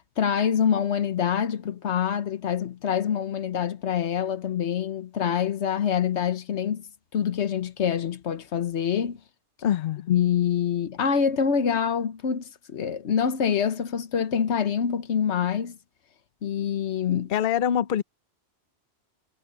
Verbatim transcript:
traz uma humanidade para o padre, traz, traz uma humanidade para ela também, traz a realidade que nem tudo que a gente quer a gente pode fazer. Aham. E, ai, é tão legal. Putz, é, não sei, eu se eu fosse tu, eu tentaria um pouquinho mais. E Ela era uma